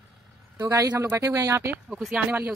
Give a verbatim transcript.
तो गाइस हम लोग बैठे हुए हैं यहाँ पे और खुशी आने वाली है।